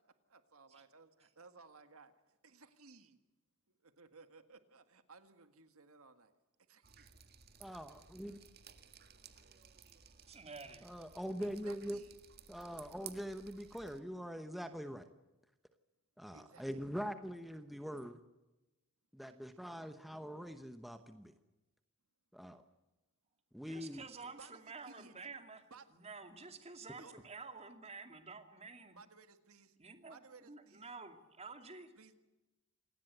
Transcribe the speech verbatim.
That's all I, that's, that's all I got. Exactly. I'm just gonna keep saying it all night. Exactly. Oh, we, uh, O J, you, you, uh, O J, let me be clear. You are exactly right. Uh, exactly is the word that describes how racist Bob can be. Uh, we, just because I'm from Alabama, no, just because I'm from Alabama don't mean... Moderators, please. You know, Moderators, please. No, O G, please.